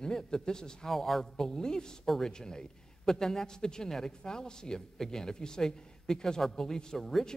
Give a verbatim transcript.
admit that this is how our beliefs originate. But then that's the genetic fallacy of, again. If you say, because our beliefs originate